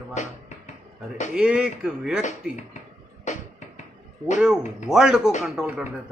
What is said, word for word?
और एक व्यक्ति पूरे वर्ल्ड को कंट्रोल कर देता है।